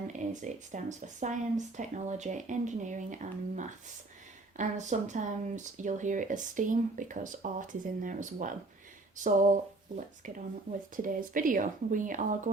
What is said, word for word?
is it stands for science, technology, engineering and maths. And sometimes you'll hear it as STEAM because art is in there as well. So let's get on with today's video. We are going